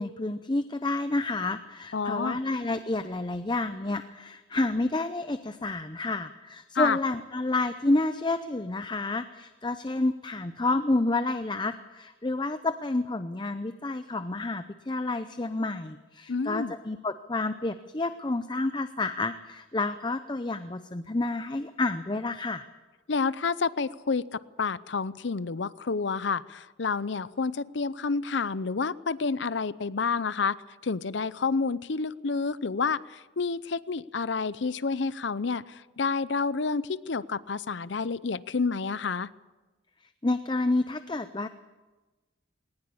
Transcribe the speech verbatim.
ในพื้นที่ก็ได้นะคะอ๋อเพราะว่ารายละเอียดหลายๆอย่างเนี่ยหาไม่ได้ในเอกสารค่ะส่วนแหค่ะล่งออนไลน์ที่น่าเชื่อถือนะคะก็เช่นฐานข้อมูลวลัยลักษณ์หรือว่าจะเป็นผลงานวิจัยของมหาวิทยาลัยเชียงใหม่อืก็มจะมีบทความเปรียบเทียบโครงสร้างภาษาแล้วก็ตัวอย่างบทสนทนาให้อ่านด้วยล่ะค่ะ แล้วถ้าจะไปคุยกับปราชญ์ท้องถิ่นหรือว่าครัวค่ะเราเนี่ยควรจะเตรียมคำถามหรือว่าประเด็นอะไรไปบ้างอะคะถึงจะได้ข้อมูลที่ลึกๆหรือว่ามีเทคนิคอะไรที่ช่วยให้เขาเนี่ยได้เล่าเรื่องที่เกี่ยวกับภาษาได้ละเอียดขึ้นไหมอะคะในกรณีถ้าเกิดว่า